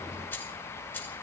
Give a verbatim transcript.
(no speech)